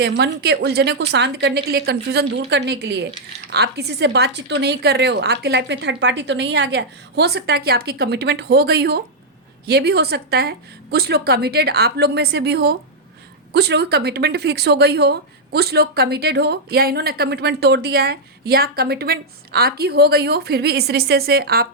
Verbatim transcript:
मन के उलझने को शांत करने के लिए, कंफ्यूजन दूर करने के लिए। आप किसी से बातचीत तो नहीं कर रहे हो, आपके लाइफ में थर्ड पार्टी तो नहीं आ गया। हो सकता है कि आपकी कमिटमेंट हो गई हो, ये भी हो सकता है। कुछ लोग कमिटेड आप लोग में से भी हो, कुछ लोगों की कमिटमेंट फिक्स हो गई हो, कुछ लोग कमिटेड हो या इन्होंने कमिटमेंट तोड़ दिया है, या कमिटमेंट आपकी हो गई हो फिर भी इस रिश्ते से आप